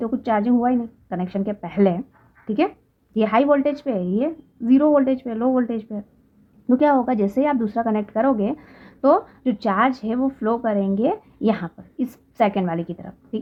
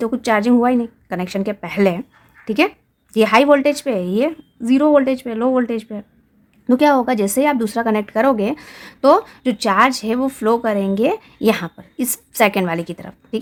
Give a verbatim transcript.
तो कुछ चार्जिंग हुआ ही नहीं कनेक्शन के पहले, ठीक है। ये हाई वोल्टेज पे है, ये ज़ीरो वोल्टेज पे, लो वोल्टेज पे। तो क्या होगा, जैसे ही आप दूसरा कनेक्ट करोगे तो जो चार्ज है वो फ्लो करेंगे यहाँ पर इस सेकंड वाले की तरफ, ठीक।